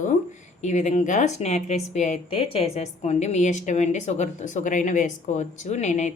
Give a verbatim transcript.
ఈ విధంగా snack recipe అయితే చేసేసుకోండి. మీ ఇష్టం అండి, షుగర్ షుగర్ అయినా వేసుకోవచ్చు. నేనైతే